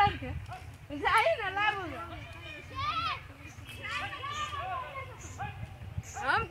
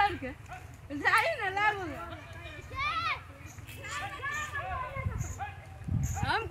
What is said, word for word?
जाए ना लागू हम